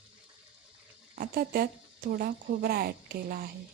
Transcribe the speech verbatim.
आता त्यात थोडा खोबरा ॲड केला आहे.